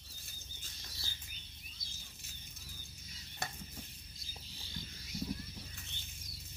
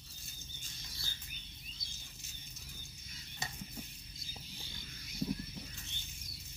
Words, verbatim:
(no speech)